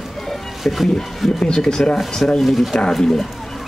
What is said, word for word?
Per cui io penso che sarà, sarà inevitabile